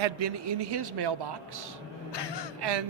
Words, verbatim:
had been in his mailbox, and